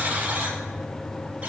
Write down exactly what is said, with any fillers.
(no speech)